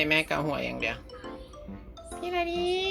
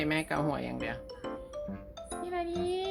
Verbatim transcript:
แม่เกาหัวอย่างเดียวพี่นาดี